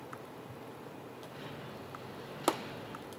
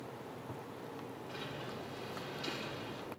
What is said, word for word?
(no speech)